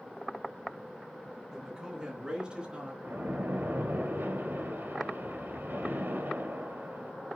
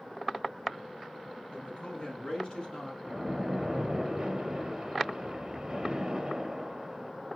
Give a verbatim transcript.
And the Kohen raised his knocker.